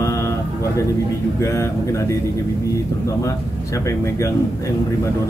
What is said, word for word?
keluarganya Bibi juga, mungkin adik-adiknya Bibi, terutama siapa yang megang yang menerima donasi.